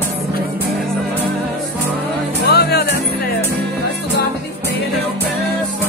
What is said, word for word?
Oh, meu Deus do céu. Vai estudar a vida inteira.